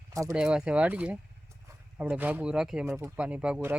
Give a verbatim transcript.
આપણે એવા છે વાડીએ આપણે ભાગવું રાખીએ, અમારા પપ્પાની ભાગવું રાખીએ.